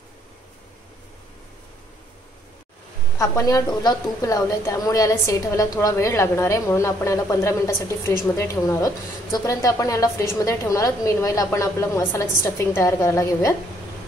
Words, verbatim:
आपण या डोला तूप लावलंय त्यामुळे याला सेट व्हायला थोडा वेळ लागणार आहे, म्हणून आपण याला पंधरा मिनिटांसाठी फ्रीज मध्ये ठेवणार आहोत। जोपर्यंत आपण याला फ्रीज मध्ये ठेवणार आहोत मीनवाईल आपण आपला मसाल्याची स्टफिंग तयार करायला घेऊयात।